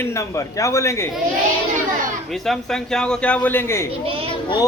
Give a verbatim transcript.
Number क्या बोलेंगे? विषम संख्याओं को क्या बोलेंगे?